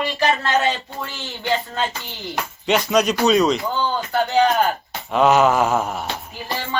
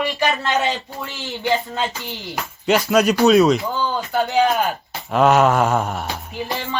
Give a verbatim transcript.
पोळी करणार आहे, पोळी बेसनाची. बेसनाची पोळी होय हो तव्यात. हा हा हा.